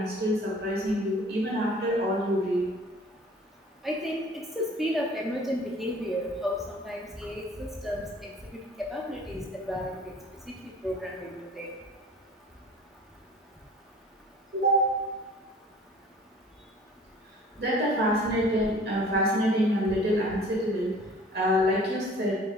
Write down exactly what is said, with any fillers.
still surprising you even after all you read? I think it's the speed of emergent behavior, how sometimes A I systems exhibit capabilities that weren't explicitly programmed into them. That's a fascinating, uh, fascinating and little unsettling. Uh, like you said,